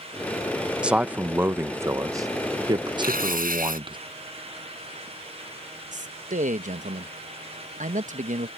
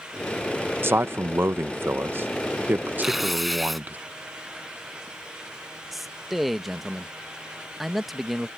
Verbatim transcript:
Aside from loathing Phyllis, he had particularly wanted to... Stay, gentlemen. I meant to begin with